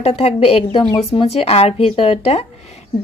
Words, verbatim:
থাকবে একদম মুচমুচে আর ভিতরটা